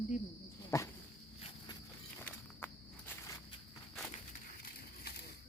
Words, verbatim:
ไป